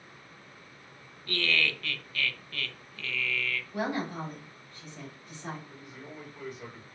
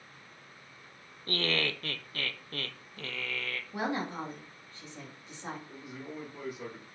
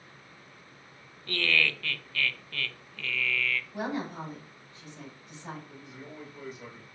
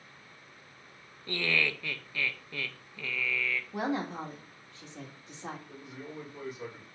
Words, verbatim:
Well now, Polly, she said, decidedly. This is the only place I could